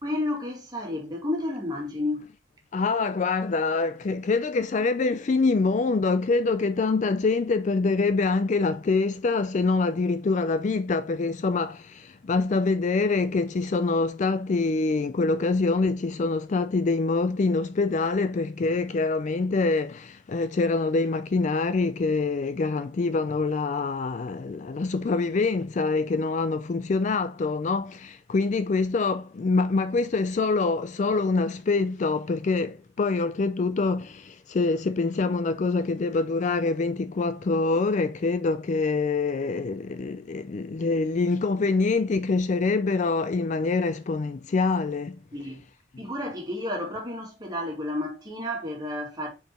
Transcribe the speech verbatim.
Quello che sarebbe, come te lo immagini? Ah, guarda, cre- credo che sarebbe il finimondo, credo che tanta gente perderebbe anche la testa, se non addirittura la vita, perché insomma basta vedere che ci sono stati, in quell'occasione ci sono stati dei morti in ospedale perché chiaramente eh, c'erano dei macchinari che garantivano la, la sopravvivenza e che non hanno funzionato, no? Quindi questo, ma, ma questo è solo, solo un aspetto, perché poi oltretutto se, se pensiamo a una cosa che debba durare ventiquattro ore, credo che le- gli inconvenienti crescerebbero in maniera esponenziale. Sì. Figurati che io ero proprio in ospedale quella mattina per eh, fare